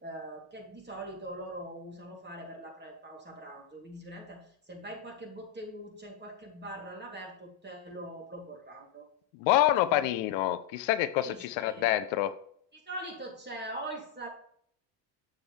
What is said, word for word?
eh, che di solito loro usano fare per la pre- pausa pranzo. Quindi sicuramente se vai in qualche botteguccia, in qualche bar all'aperto, te lo proporranno. Buono panino, chissà che cosa Sì, ci sarà sì. dentro. Di solito c'è o il salame